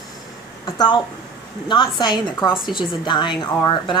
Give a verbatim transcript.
I thought, not saying that cross stitches and dyeing are, but